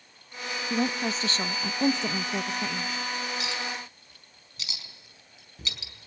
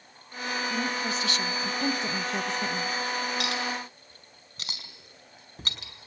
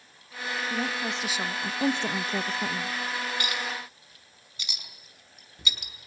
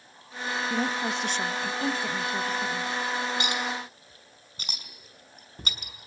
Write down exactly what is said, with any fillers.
He went close to shore and instantly killed the sentinel.